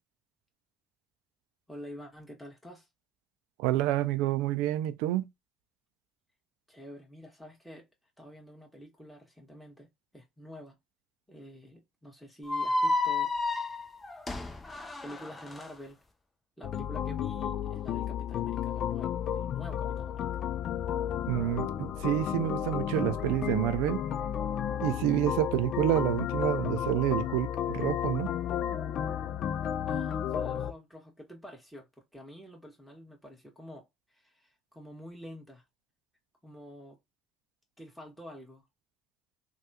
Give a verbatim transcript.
Hola Iván, ¿qué tal estás? Hola amigo, muy bien, ¿y tú? Chévere, mira, sabes que he estado viendo una película recientemente, es nueva. Eh, no sé si has visto películas de Marvel. La película que vi es la del Capitán América, la nueva, el nuevo Capitán América. Mm, sí, sí me gustan mucho las pelis de Marvel y sí vi esa película, la última donde sale el Hulk rojo, ¿no? Ajá, sale el Hulk rojo. ¿Qué te pareció? Porque a mí en lo personal me pareció como, como muy lenta, como que faltó algo.